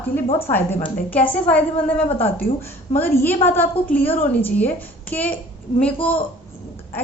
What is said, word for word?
के लिए बहुत फ़ायदेमंद है। कैसे फ़ायदेमंद है मैं बताती हूँ, मगर ये बात आपको क्लियर होनी चाहिए कि मेरे को